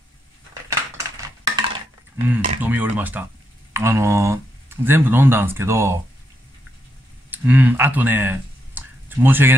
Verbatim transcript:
うん、飲み終わりました。あのー、全部飲んだんですけど、うん、あとね、申し訳ない。